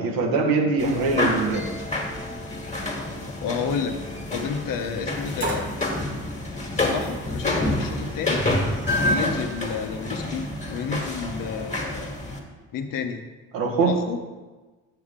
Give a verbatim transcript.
فده بيدي حريه للولاد. وهقول لك طب انت انت مش عارف الشوط التاني ينزل لوبوسكي وينزل مين تاني؟ اروخو